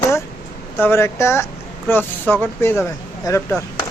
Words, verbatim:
তারপর একটা cross socket পেয়ে যাবেন অ্যাডাপ্টার।